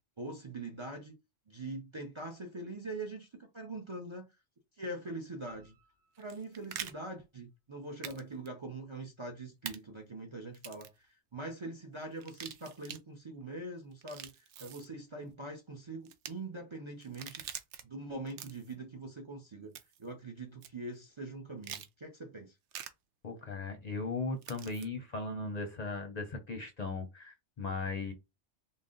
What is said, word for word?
possibilidade de tentar ser feliz, e aí a gente fica perguntando, né? O que é felicidade? Para mim, felicidade, não vou chegar naquele lugar comum, é um estado de espírito, né? Que muita gente fala. Mas felicidade é você estar pleno consigo mesmo, sabe? É você estar em paz consigo, independentemente do momento de vida que você consiga. Eu acredito que esse seja um caminho. O que é que você pensa? Pô, cara, eu também falando dessa, dessa questão, mas